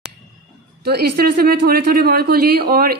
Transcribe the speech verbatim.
तो इस तरह से मैं थोड़े थोड़े बाल खोलिए और